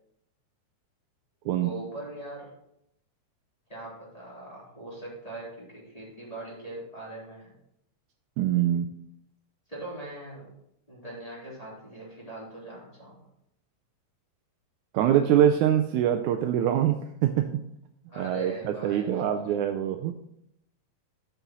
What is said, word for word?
कौन? गोबर यार, क्या पता, हो सकता है क्योंकि खेती बाड़ी के बारे में है। हम्म। चलो मैं धनिया के साथ ही फिलहाल तो जाना चाहूंगा। Congratulations, you are totally wrong. अरे इसका सही भाई। जवाब जो है वो